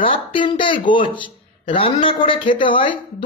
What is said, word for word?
রাত তিনটেই গোছ রান্না করে খেতে হয়